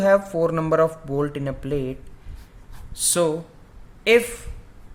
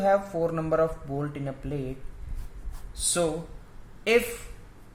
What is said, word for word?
have four number of bolt in a plate. So if